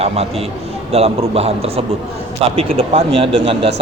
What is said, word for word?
amati dalam perubahan tersebut. Tapi kedepannya dengan dasar